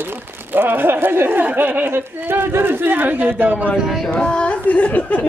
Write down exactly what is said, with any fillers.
ああ、ちょっとすいません、どうもありがとう。